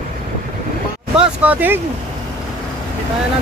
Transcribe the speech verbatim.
Boss, cutting. Kita na